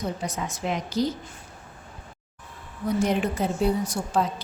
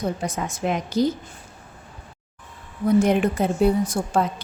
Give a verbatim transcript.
ಸ್ವಲ್ಪ ಸಾಸಿವೆ ಹಾಕಿ ಒಂದೆರಡು ಕರಿಬೇವಿನ ಸೊಪ್ಪು ಹಾಕಿ